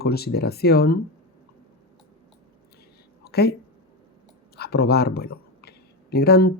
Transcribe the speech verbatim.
consideración. Ok. Aprobar, bueno. Mi gran